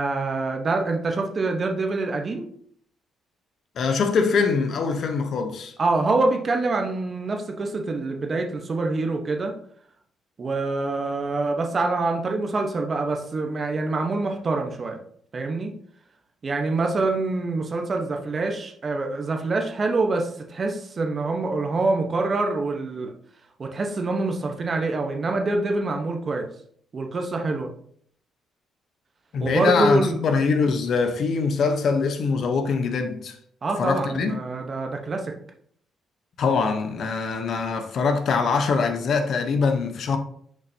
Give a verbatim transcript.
آه، ده انت شفت دير ديفل القديم؟ انا شفت الفيلم، اول فيلم خالص. اه، هو بيتكلم عن نفس قصة ال- بداية السوبر هيرو كده، وبس على عن طريق مسلسل بقى، بس مع- يعني معمول محترم شوية، فاهمني؟ يعني مثلا مسلسل ذا فلاش، ذا فلاش حلو، بس تحس ان هم ان هو مكرر وال... وتحس ان هم مش صارفين عليه قوي، انما دير ديفل معمول كويس والقصة حلوة. بعيدا وبرضو عن ال- السوبر هيروز، آه، في مسلسل اسمه ذا ووكينج ديد. اه اتفرجت طبعا، عليه؟ آه، ده ده كلاسيك. طبعا. آه، انا اتفرجت على عشر اجزاء تقريبا في شهر.